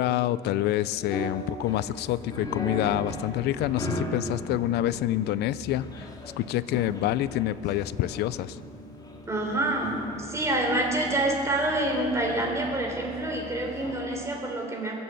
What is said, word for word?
o tal vez eh, un poco más exótico y comida bastante rica. No sé si pensaste alguna vez en Indonesia. Escuché que Bali tiene playas preciosas. Ajá, sí, además yo ya he estado en Tailandia, por ejemplo, y creo que Indonesia, por lo que me han